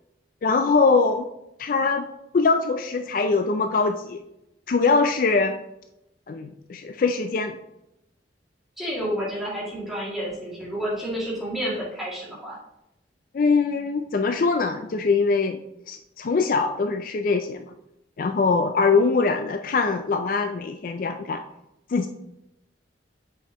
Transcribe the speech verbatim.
然后它不要求食材有多么高级，主要是，嗯，就是费时间。这个我觉得还挺专业的，其实如果真的是从面粉开始的话。嗯，怎么说呢？就是因为从小都是吃这些嘛，然后耳濡目染地看老妈每一天这样干，自己